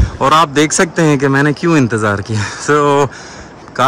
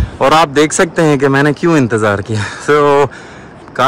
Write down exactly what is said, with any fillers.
और आप देख सकते हैं कि मैंने क्यों इंतज़ार किया। सो so,